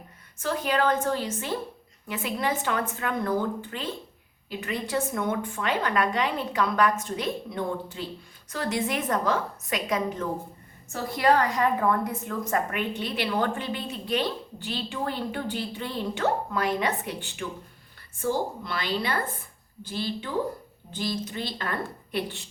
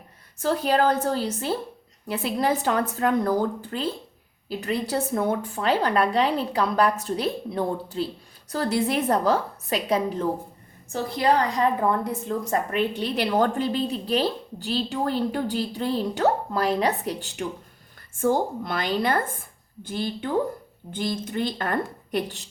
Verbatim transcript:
So here also you see a signal starts from node three, it reaches node five and again it comes back to the node three. So this is our second loop. So here I have drawn this loop separately. Then what will be the gain? G two into G three into minus H two. So minus G two, G three and H